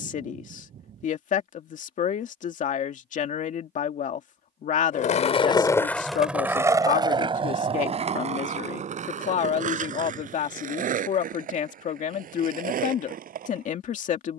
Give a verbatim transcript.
cities, the effect of the spurious desires generated by wealth, rather than the desperate struggles of poverty to escape from misery. For Clara, losing all vivacity, tore up her dance program and threw it in the fender. An imperceptible